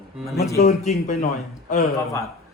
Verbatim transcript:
มันเกินจริงไปหน่อยเออ